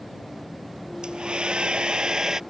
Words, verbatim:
(no speech)